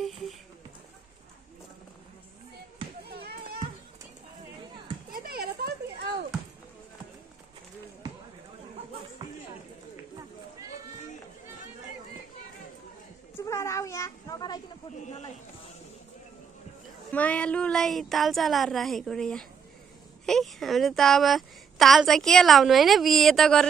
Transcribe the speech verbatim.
मायालुलाई तालचा लाएर राखेको रे यहाँ है। हामीले त अब तालचा के लाउनु होइन, बिहे त गरेर